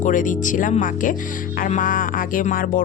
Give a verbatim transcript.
করে দিচ্ছিলাম মাকে। আর মা আগে মার বড়